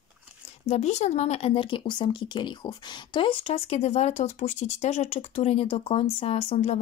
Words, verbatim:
Dla bliźniąt mamy energię ósemki kielichów. To jest czas, kiedy warto odpuścić te rzeczy, które nie do końca są dla